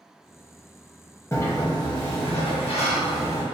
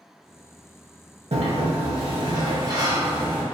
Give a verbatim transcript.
(no speech)